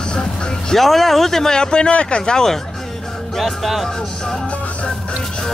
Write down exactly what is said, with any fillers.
Ya son las últimas, ya pues no descansar, güey. Ya está.